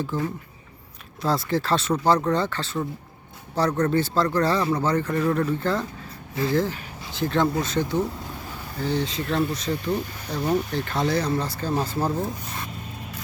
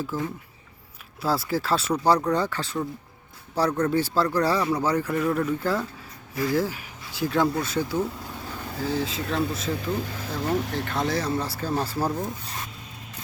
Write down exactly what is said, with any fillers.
তো আজকে খাসুর পার করে খাসুর পার করে ব্রিজ পার করে আমরা বাড়িখালি রোডে ঢুকা এই যে শিকরামপুর সেতু এই শিকরামপুর সেতু এবং এই খালে আমরা আজকে মাছ মারবো।